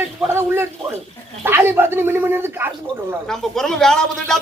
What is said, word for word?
போடாத உள்ள எடுத்து போடு தாலி பார்த்து மினி மினி காசு போட்டுருவோம் நம்ம குறம வேணா